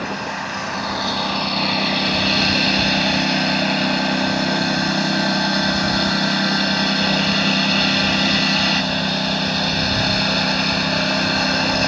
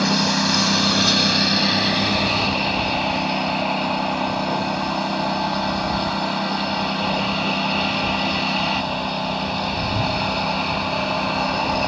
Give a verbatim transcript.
(no speech)